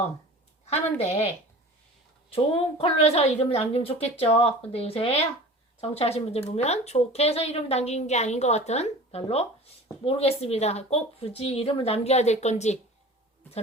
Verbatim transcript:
하는데 좋은 컬러 해서 이름을 남기면 좋겠죠. 근데 요새 정치하신 분들 보면 좋게 해서 이름 남기는 게 아닌 것 같은 별로 모르겠습니다. 꼭 굳이 이름을 남겨야 될 건지